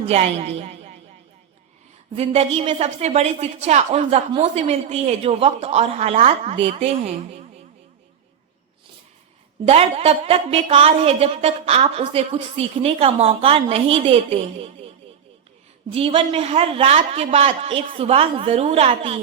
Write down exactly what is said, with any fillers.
जाएंगे। जिंदगी में सबसे बड़ी शिक्षा उन जख्मों से मिलती है जो वक्त और हालात देते हैं। दर्द तब तक बेकार है जब तक आप उसे कुछ सीखने का मौका नहीं देते। जीवन में हर रात के बाद एक सुबह जरूर आती है।